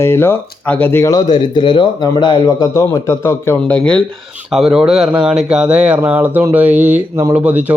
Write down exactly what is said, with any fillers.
യിലോ അഗതികളോ ദരിദ്രരോ നമ്മുടെ അയൽവക്കത്തോ മുറ്റത്തോ ഒക്കെ ഉണ്ടെങ്കിൽ അവരോട് കരുണ കാണിക്കാതെ എറണാകുളത്ത് കൊണ്ടുപോയി നമ്മൾ പൊതിച്ചോ